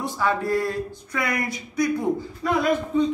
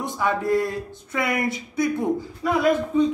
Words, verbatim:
Those are the strange people. Now let's quickly